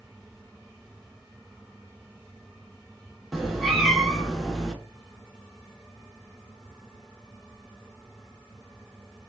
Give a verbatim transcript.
(no speech)